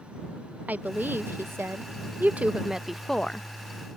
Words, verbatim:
I believe, he said, you two have met before.